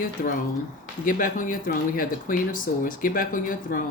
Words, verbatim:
your throne. Get back on your throne. We have the Queen of Swords. Get back on your throne.